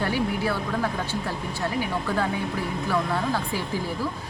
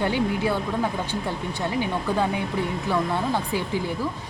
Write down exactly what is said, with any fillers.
Media వాళ్ళు కూడా నాకు రక్షణ కల్పించాలి. నేను ఒక్కదాన్నే ఇప్పుడు ఇంట్లో ఉన్నాను, నాకు సేఫ్టీ లేదు.